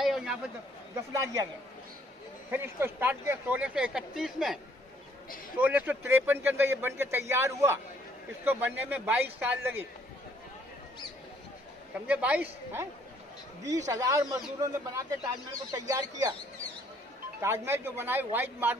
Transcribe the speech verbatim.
यहाँ पे दफना दिया गया। फिर इसको स्टार्ट किया सोलह सौ इकतीस में, सोलह सौ तिरपन के अंदर ये बन के तैयार हुआ। इसको बनने में बाईस साल लगे, समझे, बाईस है। बीस हजार मजदूरों ने बना के ताजमहल को तैयार किया। ताजमहल जो बनाए व्हाइट मार्बल